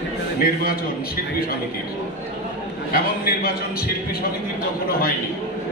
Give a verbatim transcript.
নির্বাচন শিল্পী সমিতির, এমন নির্বাচন শিল্পী সমিতির কখনো হয়নি।